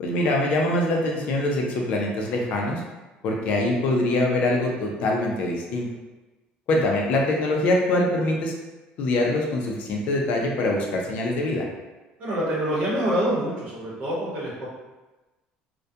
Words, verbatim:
Pues mira, me llama más la atención los exoplanetas lejanos, porque ahí podría haber algo totalmente distinto. Cuéntame, ¿la tecnología actual permite estudiarlos con suficiente detalle para buscar señales de vida? Bueno, la tecnología ha mejorado mucho, sobre todo con telescopios.